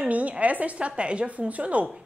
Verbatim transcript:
Para mim, essa estratégia funcionou.